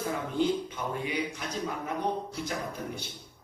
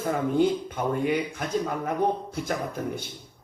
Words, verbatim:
사람이 바울에게 가지 말라고 붙잡았던 것입니다.